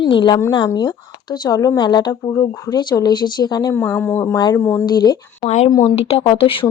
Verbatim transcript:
নিলাম না আমিও। তো চলো মেলাটা পুরো ঘুরে চলে এসেছি এখানে মা মায়ের মন্দিরে। মায়ের মন্দিরটা কত সুন্দর